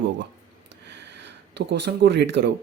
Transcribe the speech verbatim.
बघा. तो क्वेश्चन को रीड करो.